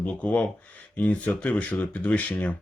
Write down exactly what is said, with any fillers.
блокував ініціативи щодо підвищення